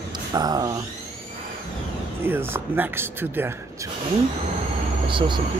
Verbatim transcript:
uh, is next to the train. I saw some people